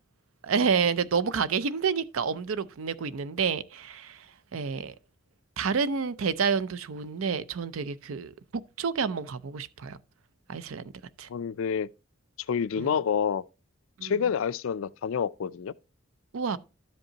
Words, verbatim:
예, 근데 너무 가기 힘드니까 엄두를 못 내고 있는데, 예, 다른 대자연도 좋은데, 전 되게 그 북쪽에 한번 가보고 싶어요. 아이슬란드 같은. 아, 근데 저희 음, 누나가 최근에 음. 아이슬란드 다녀왔거든요. 우와,